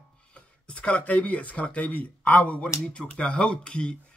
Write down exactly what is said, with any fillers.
iskala qaybiya iskala qaybiya caawi war idin joogtaa hawdkii